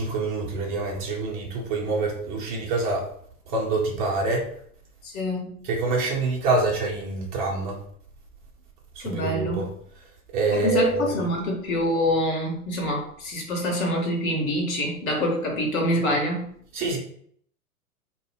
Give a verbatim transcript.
cinque minuti praticamente, cioè, quindi tu puoi muoverti, uscire di casa quando ti pare, Sì, che come scendi di casa c'hai il tram che subito bello. dopo. E pensavo che fosse E, molto più, insomma, si spostasse molto di più in bici, da quel che ho capito, mi sbaglio? sì, sì,